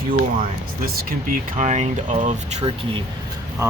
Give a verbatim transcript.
fuel lines. This can be kind of tricky.